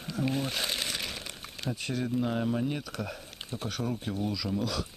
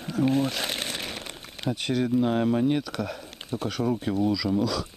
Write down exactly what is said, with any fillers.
Вот очередная монетка. Только что руки в луже мыл.